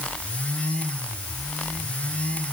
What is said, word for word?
(no speech)